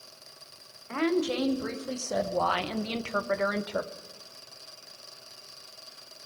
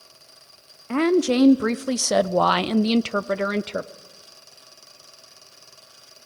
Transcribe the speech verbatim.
And Jane briefly said why, and the interpreter interpreted.